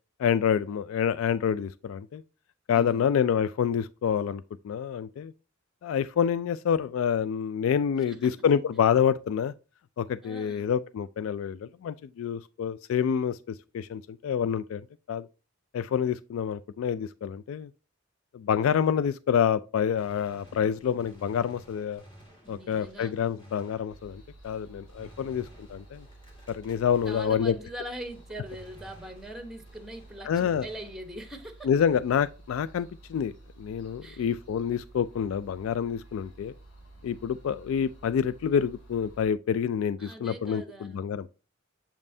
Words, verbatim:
Android మొ ఆ Android తీసుకురా అంటే, కాదన్నా నేను ఐఫోన్ తీసుకోవాలనుకుంటున్నా అంటే, ఐఫోన్ ఏం చేస్తావురా ఆహ్, నేను ఇది తీసుకొని ఇప్పుడు బాధపడుతున్నా. ఒకటి ఆ! ఏదో ఒకటి ముప్పై నలభై వేలలో మంచిది చూసుకో సేమ్ స్పెసిఫికేషన్స్ ఉంటాయి అవన్నీ ఉంటాయంటే, కాదు ఐఫోనే తీసుకుందాం అనుకుంటున్నా ఏది తీసుకోవాలంటే, బంగారమన్నా తీసుకురా పై ఆహ్, ప్రైస్‌లో మనకి బంగారం వస్తది కదా! ఒక నిజంగా. ఫైవ్ గ్రామ్స్ బంగారం వస్తదంటే, కాదు నేను ఐఫోనే తీసుకుంటా అంటే, సరే నీ సావు నువ్వు చాలా సావు అని మంచి చెప్పి సలహా ఇచ్చారు తెలుసా! బంగారం తీసుకున్న ఇప్పుడు లక్ష ఆ! రూపాయలు అయ్యేది. నిజంగా. నాకు నాకనిపించింది. నేను ఈ ఫోన్ తీసుకోకుండా బంగారం తీసుకొనుంటే, ఇప్పుడు ప ఈ పది రెట్లు పెరుగుతు పై పెరిగింది నేను అదే తీసుకున్నప్పటి నుంచి కదా! ఇప్పుడు బంగారం.